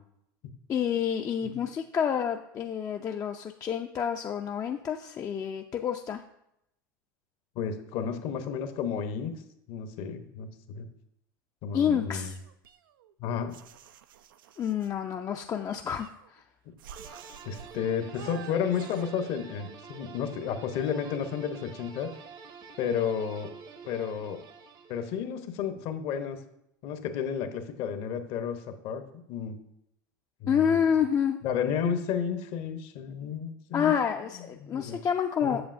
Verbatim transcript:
¿Y, y música eh, de los ochentas o noventas eh, te gusta? Pues conozco más o menos como Inks, no sé, no sé, como, Inks. mm, ah, No, no los conozco. este, pues son- fueron muy famosos en, en- sí, no sé, ah, posiblemente no son de los ochentas, pero, pero, pero sí, no sé, son, son buenos, unos que tienen la clásica de Never Tear Us Apart, mm, mm, Ujú. la de Neon Sensation, Ah, es- no se Sensation, llaman como